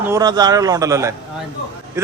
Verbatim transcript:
നൂറിനകത്ത് താഴെയുള്ള ഉണ്ടല്ലോ അല്ലേ?